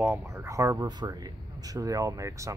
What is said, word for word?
Walmart, Harbor Freight. I'm sure they all make something.